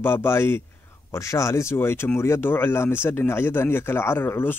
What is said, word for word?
baaba'ay qorshaha halis oo ay jamhuuriyadda u cilaamisay dhinacyadan iyo kala carar culus